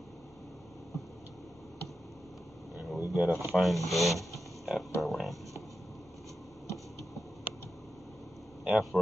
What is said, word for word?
And we gotta find the efferent. Efferent.